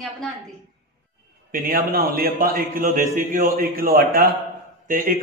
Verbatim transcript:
बनाती पिनिया बनाने लिए आप एक किलो देसी घ्यो, एक किलो आटा ते एक